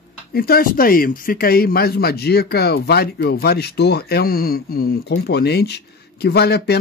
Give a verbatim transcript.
Então é isso daí, fica aí mais uma dica. O Varistor é um, um componente que vale a pena